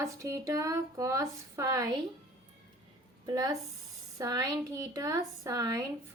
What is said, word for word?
cos theta cos phi plus sin theta sin phi